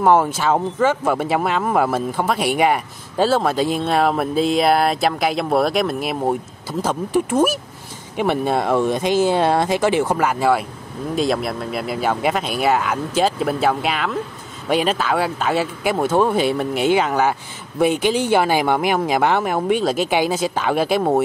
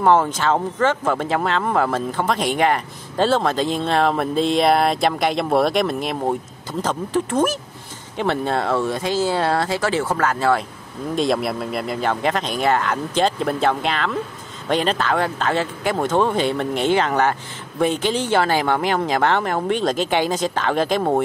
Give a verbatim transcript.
mồi làm sao ông rớt vào bên trong ấm và mình không phát hiện ra. Đến lúc mà tự nhiên mình đi chăm cây trong vườn, cái mình nghe mùi thủm thủm thúi thúi, cái mình ừ thấy thấy có điều không lành rồi, đi vòng vòng vòng vòng vòng cái phát hiện ra ảnh chết cho bên trong cái ấm. Bởi vì nó tạo ra tạo ra cái mùi thúi. Thì mình nghĩ rằng là vì cái lý do này mà mấy ông nhà báo, mấy ông biết là cái cây nó sẽ tạo ra cái mùi